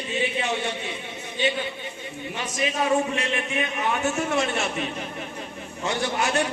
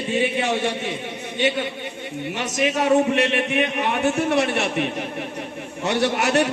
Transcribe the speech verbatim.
धीरे क्या हो जाती है, एक नशे का रूप ले लेती है, आदत बन जाती है। और जब आदत